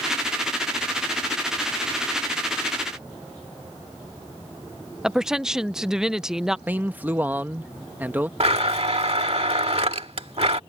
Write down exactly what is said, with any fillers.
A pretension to divinity, nothing flew on. Handle.